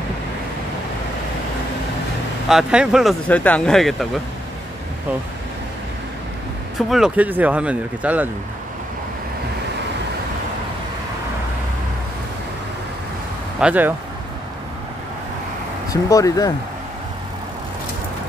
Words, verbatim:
아, 타임플러스 절대 안 가야겠다고요? 어. 투블럭 해주세요 하면 이렇게 잘라줍니다. 맞아요. 짐벌이든